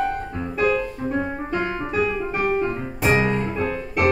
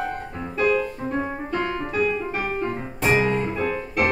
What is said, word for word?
(no speech)